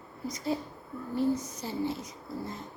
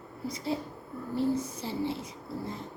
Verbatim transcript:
means kayak means sana is kuna